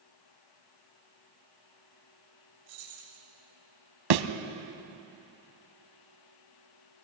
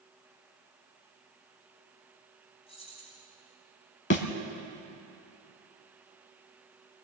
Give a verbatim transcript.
(no speech)